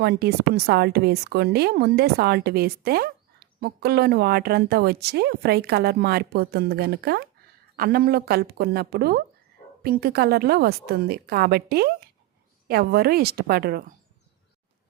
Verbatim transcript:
One tea spoon salt వేసుకోండి. ముందే salt వేస్తే ముక్కల్లోని వాటర్ అంతా వచ్చి ఫ్రై కలర్ మారిపోతుంది కనుక అన్నంలో కలుపుకున్నప్పుడు పింక్ కలర్లో వస్తుంది, కాబట్టి ఎవ్వరూ ఇష్టపడరు.